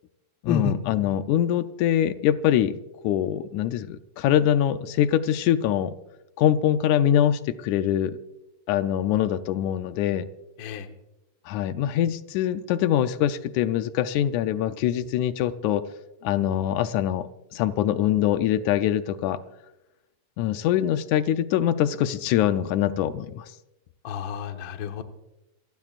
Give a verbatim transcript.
うん、うんうん。あの、運動ってやっぱりこう、なんていうんですか、体の生活習慣を根本から見直してくれる、あの、ものだと思うので、ええ。はい。まあ、平日、例えばお忙しくて難しいんであれば、休日にちょっと、あの、朝の散歩の運動を入れてあげるとか、うん、そういうのをしてあげると、また少し違うのかなとは思います。ああ、なるほ